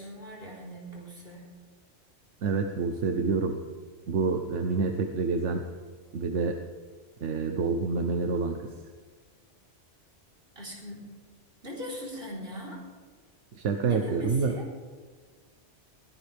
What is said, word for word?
arkadaşım var ya annem Buse. Evet, Buse biliyorum. Bu e, mini etekle gezen bir de e, dolgun memeleri olan kız. Aşkım ne diyorsun sen ya? Şaka Ne yapıyorum da. memesi?